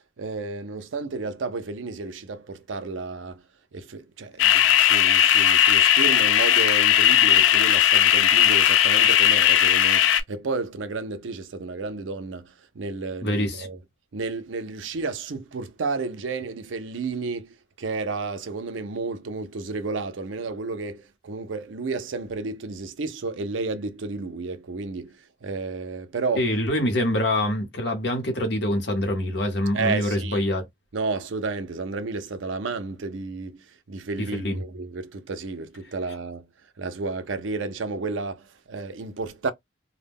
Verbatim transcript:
Eh, nonostante in realtà poi Fellini sia riuscito a portarla eff- cioè, sul- sul- sullo schermo in modo incredibile perché lui l'ha saputo dipingere esattamente com'era, secondo me. E poi oltre una grande attrice è stata una grande donna nel, Verissimo. nel- nel- nel riuscire a supportare il genio di Fellini che era secondo me molto molto sregolato, almeno da quello che comunque lui ha sempre detto di se stesso e lei ha detto di lui, ecco, quindi eh, però E lui mi sembra che l'abbia anche tradito con Sandra Milo, eh, se non non eh mi vorrei sì, sbagliare, no, assolutamente. Sandra Mille è stata l'amante di, di di Fellini. Fellini per tutta, sì, per tutta la, la sua carriera, diciamo quella eh, importante.